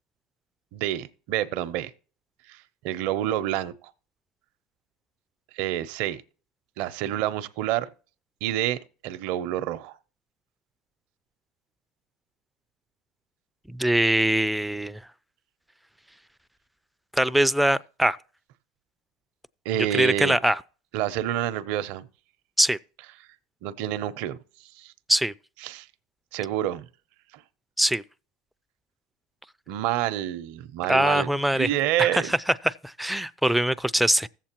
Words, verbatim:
D, B, perdón, B, el glóbulo blanco. Eh, C, la célula muscular. Y D, el glóbulo rojo. De tal vez la A. Yo creería que la Eh, A. la célula nerviosa Sí, no tiene núcleo. sí, Seguro. sí. Mal, mal, Ah, mal. jue madre. Yes. Por fin me corchaste.